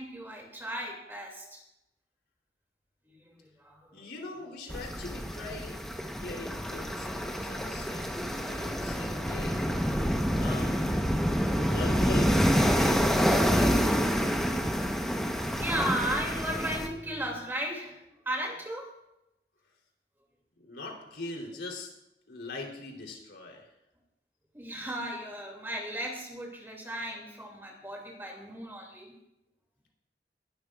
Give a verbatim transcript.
you. I tried best. You know, we should actually try getting Yeah, you are trying to kill us, right? Aren't you? not kill, just lightly destroy. Yeah, yeah, my legs would resign from my body by noon only.